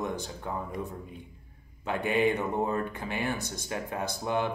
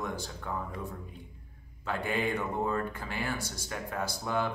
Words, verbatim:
Billows have gone over me. By day the Lord commands his steadfast love,